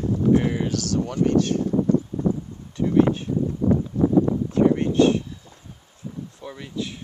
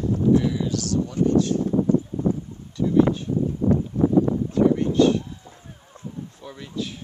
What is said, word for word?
There's one beach, two beach, three beach, four beach.